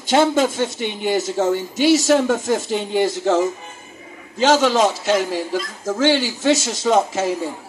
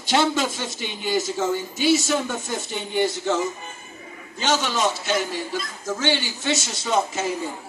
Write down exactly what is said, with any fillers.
September fifteen years ago, in December fifteen years ago, the other lot came in, the, the really vicious lot came in.